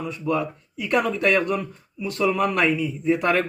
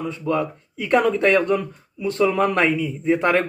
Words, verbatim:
মানুষ বয়াত ইকানো কিতাই একজন মুসলমান নাইনি যে তারে